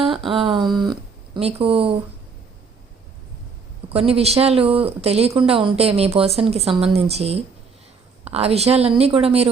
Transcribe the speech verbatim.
మీకు కొన్ని విషయాలు తెలియకుండా ఉంటే మీ పర్సన్కి సంబంధించి ఆ విషయాలన్నీ కూడా మీరు